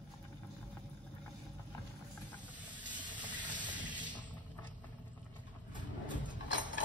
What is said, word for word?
(no speech)